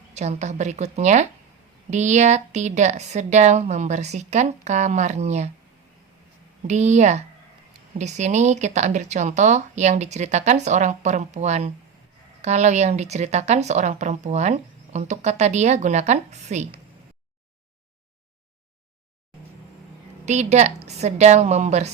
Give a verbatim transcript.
Contoh berikutnya, dia tidak sedang membersihkan kamarnya. Dia. Di sini kita ambil contoh yang diceritakan seorang perempuan. Kalau yang diceritakan seorang perempuan, untuk kata dia gunakan she. Tidak sedang membersihkan